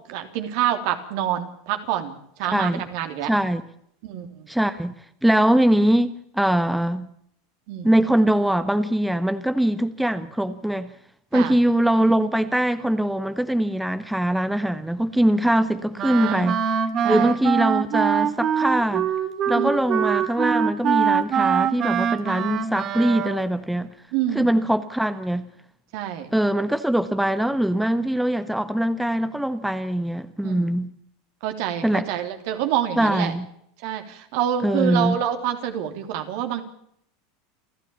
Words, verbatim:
กินข้าวกับนอนพักผ่อนเช้าใช่มาไปทำงานอีกแล้วใช่อืมใช่ แล้วทีนี้ เอ่อ อืมในคอนโดอ่ะบางทีอ่ะมันก็มีทุกอย่างครบไงบางค่ะทีเราลงไปใต้คอนโดมันก็จะมีร้านค้าร้านอาหารแล้วก็กินข้าวเสร็จก็ขึ้นไปหรือบางทีเราจะซักผ้าเราก็ลงมาข้างล่างมันก็มีร้านค้าที่แบบว่าเป็นร้านซักรีดอะไรแบบเนี้ยอืมคือมันครบครันไงใช่เออมันก็สะดวกสบายแล้วหรือบางที่เราอยากจะออกกำลังกายเราก็ลงไปอะไรอย่างเงี้ยอือืมมเข้าใจนั่นแหเข้าละใจแล้วเธอก็มองอย่างใช่นั้นแหละใช่เอาเอคือเราเราอเอาความสะดวกดีกว่าเพราะว่าบาง